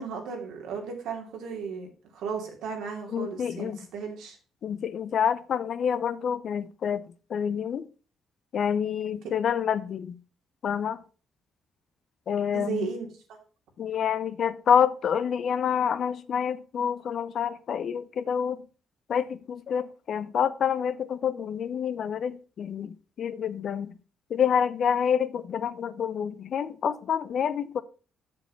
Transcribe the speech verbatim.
هقدر اقول لك فعلا خدي خلاص اقطعي معاها خالص، هي انتي متستاهلش. انتي انتي عارفة ان هي برضو كانت بتستخدمني، يعني ك- استغلال مادي، فاهمة؟ زي آه، ايه؟ مش فاهمه. يعني كانت تقعد تقول لي إيه، انا انا مش معايا فلوس وانا مش عارفة ايه وكده، وفاتي فلوس كده. كانت تقعد فعلا بجد تاخد مني مبالغ يعني كتير جدا، تقولي هرجعها لك والكلام ده كله، في حين اصلا ان هي بيكون